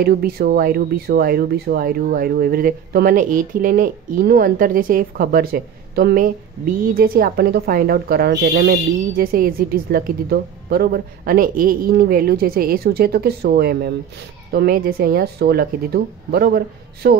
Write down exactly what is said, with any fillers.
आयरु बीसो आयरु बीसो आयरु बीसो आयरु आयरु एवी रीते। तो मैंने ए थी लईने ई नु अंतर जे छे ए खबर छे, तो मैं बी जे छे आपने तो फाइंड आउट करवानो छे એટલે मैं बी जे छे एज इट इज लखी दीधो बरोबर। अने ए ई नी वेल्यू जे छे ए शुं छे तो कि सौ एम एम, तो मैं जैसे अहींया सौ लखी दीधुं बरोबर। सौ